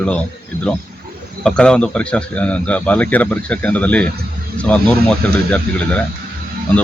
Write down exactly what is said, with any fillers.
ಇದ್ದರು. ಪಕ್ಕದ ಒಂದು ಪರೀಕ್ಷಾ ಬಾಲಕಿಯರ ಪರೀಕ್ಷಾ ಕೇಂದ್ರದಲ್ಲಿ ಸುಮಾರು ನೂರ ಮೂವತ್ತೆರಡು ವಿದ್ಯಾರ್ಥಿಗಳಿದ್ದಾರೆ. ಒಂದು